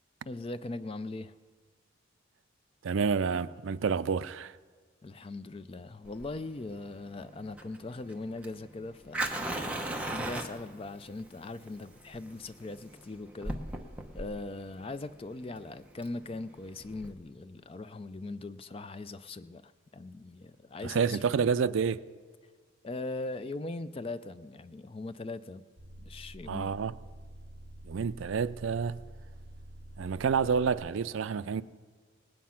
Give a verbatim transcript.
ازيك يا نجم عامل ايه؟ تمام يا ما انت الاخبار. الحمد لله والله. آه، انا كنت واخد يومين اجازه كده فانا جاي اسالك بقى عشان انت عارف انك بتحب السفريات الكتير وكده. آه، عايزك تقول لي على كم مكان كويسين ال- ال- اروحهم اليومين دول، بصراحه عايز افصل بقى يعني. آه، عايز اساسا انت واخد تصفية. اجازه قد ايه؟ آه، يومين ثلاثه يعني، هما ثلاثه مش يومين. اه، يومين ثلاثه. المكان اللي عايز اقول لك عليه بصراحه مكان